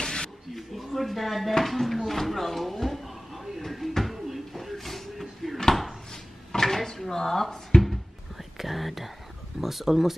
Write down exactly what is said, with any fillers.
Ikot-dadahan mo raw. Yes, rocks. Oh my God. Almost, almost